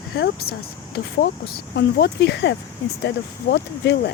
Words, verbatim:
helps us to focus on what we have instead of what we lack.